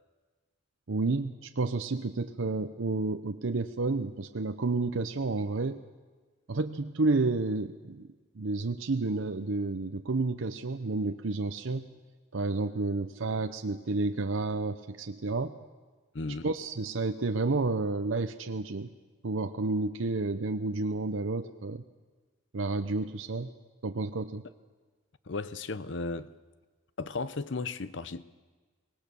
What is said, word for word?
Oui, je pense aussi peut-être, heu, au au téléphone parce que la communication en vrai en fait tous tous les les outils de na de de communication, même les plus anciens, par exemple, heu, le fax, le télégraphe et cetera. Je Mmh mh. pense que ça a été vraiment, heu, life changing, pouvoir communiquer, heu, d'un bout du monde à l'autre, heu, la radio, tout ça. Tu en penses quoi toi? Ouais, c'est sûr, heu, après en fait, moi je suis parti